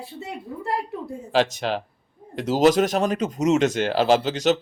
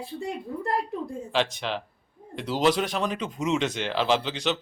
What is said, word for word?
শুধু এই ভুরুটা একটু উঠে গেছে। আচ্ছা, দু বছরের সামান্য একটু ভুরু উঠেছে আর বাদ বাকি সব